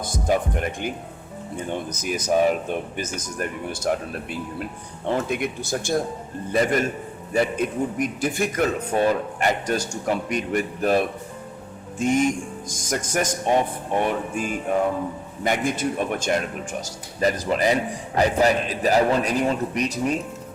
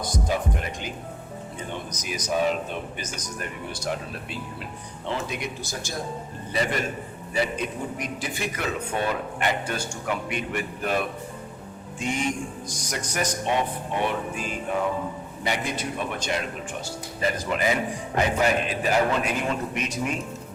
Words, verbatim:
stuff directly. You know, the C S R, the businesses that we're going to start under Being Human. I want to take it to such a level that it would be difficult for actors to compete with the, the success of or the um, magnitude of a charitable trust. That is what. And if I, I want anyone to beat me,